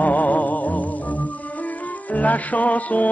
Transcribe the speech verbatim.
La chanson